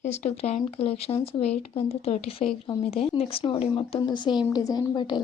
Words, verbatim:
ಎಷ್ಟು grand collections. Wait ಬಂದು thirty five gram ಇದೆ. ನೆಕ್ಸ್ಟ್ ನೋಡಿ ಮತ್ತೊಂದು ಸೇಮ್ ಡಿಸೈನ್ ಬಟ್